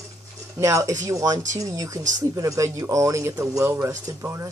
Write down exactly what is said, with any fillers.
Now, if you want to, you can sleep in a bed you own and get the well-rested bonus.